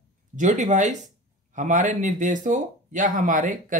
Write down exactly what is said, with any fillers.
जो डिवाइस हमारे निर्देशों या हमारे